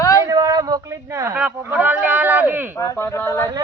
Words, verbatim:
મોકલી જ ના પોપટલાલ ને આ લાગી પોપટલાલ